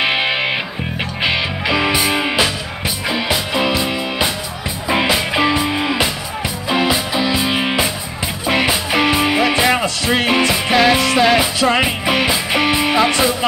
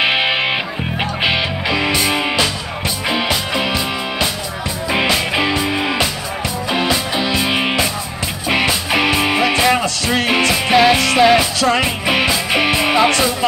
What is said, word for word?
Street to catch that train out to my